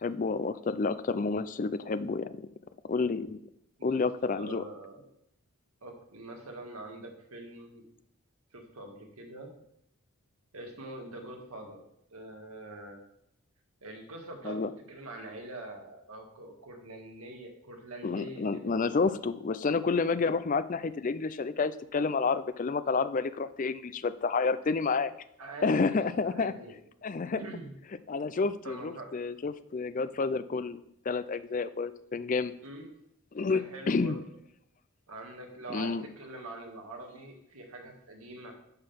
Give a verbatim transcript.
بتحبه او اكتر لاكتر ممثل بتحبه يعني. قول لي قول لي اكتر عن ذوقك. آه أك- مثلا عندك فيلم شفته قبل كده اسمه ذا جود فاذر. آه القصة بتاعته لا، بتتكلم عن عيلة آه، ك- كورلندية ما كورلندية ما- ما كده. انا شفته، بس انا كل ما اجي اروح معاك ناحيه الانجليش اديك عايز تتكلم على العربي، اكلمك على العربي اديك رحت انجليش، فانت حيرتني معاك. عادي عادي. انا شفته، أنا شفت متع- شفت جاد فازر كله ثلاث اجزاء برضه، كان جامد. مم، كان حلو برضه. عندك لو عايز أمم. تتكلم عن العربي في حاجات قديمة